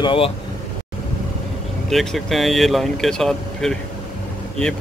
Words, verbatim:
अलावा देख सकते हैं ये लाइन के साथ फिर ये